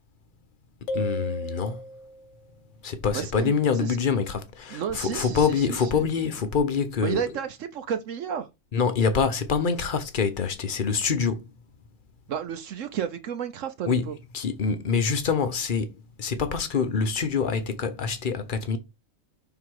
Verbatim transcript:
Hmm, non. C'est pas, Ouais, c'est pas des c'est milliards de c'est budget Minecraft. non, Faut, si faut si pas si oublier, si faut pas si. oublier, faut pas oublier Bah, il a que été acheté pour quatre milliards. non, il y a pas, c'est pas Minecraft qui a été acheté, c'est le studio. Bah, le studio qui avait que Minecraft à Oui, l'époque. qui, mais justement, c'est, c'est pas parce que le studio a été ca- acheté à quatre mille